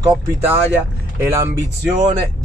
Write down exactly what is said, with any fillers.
Coppa Italia e l'ambizione